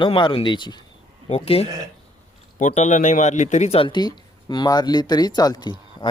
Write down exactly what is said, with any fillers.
न मारून द्यायची. ओके, पोटाला नाही मारली तरी चालती, मारली तरी चालती.